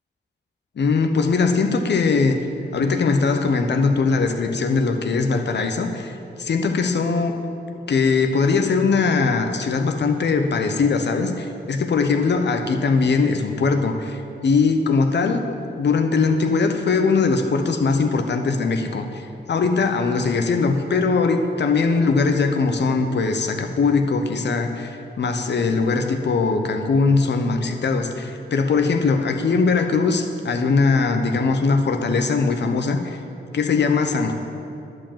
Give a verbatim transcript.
Mm, pues mira, siento que ahorita que me estabas comentando tú la descripción de lo que es Valparaíso, siento que son que podría ser una ciudad bastante parecida, ¿sabes? Es que, por ejemplo, aquí también es un puerto y como tal, durante la antigüedad fue uno de los puertos más importantes de México. Ahorita aún lo sigue siendo, pero ahorita también lugares ya como son pues Acapulco, quizá más eh, lugares tipo Cancún son más visitados. Pero por ejemplo, aquí en Veracruz hay una, digamos, una fortaleza muy famosa que se llama San